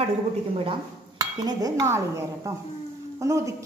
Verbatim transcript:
കടുക് പൊട്ടിക്കുമ്പോൾ ഇടാം. പിന്നെ ഇത് നാളികേരം കേട്ടോ, ഒന്ന് ഒതുക്കി